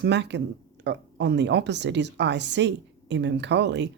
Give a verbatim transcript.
smack on the opposite is I C, Imam Kohli,